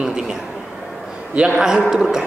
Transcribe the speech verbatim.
Pentingnya. Yang akhir itu berkah.